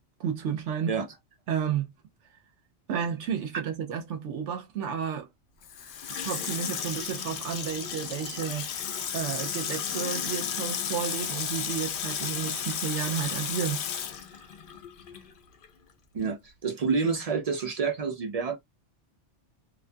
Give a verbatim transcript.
gut zu entscheiden. Ja. Ähm, weil natürlich, ich würde das jetzt erstmal beobachten, aber es kommt für mich jetzt so ein bisschen drauf an, welche, welche äh, Gesetze die jetzt schon vorlegen und wie die jetzt halt in den nächsten zehn Jahren halt agieren. Ja, das Problem ist halt, desto stärker so die Werte